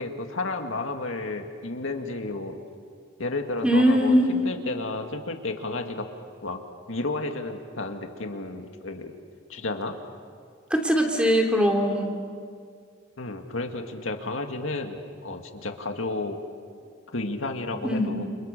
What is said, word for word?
또 사람 마음을 읽는지 뭐 예를 들어 너가 뭐 음. 힘들 때나 슬플 때 강아지가 막 위로해 주는 듯한 느낌을 주잖아. 그치, 그치. 그럼. 음 그래서 진짜 강아지는 어 진짜 가족 그 이상이라고 해도 음.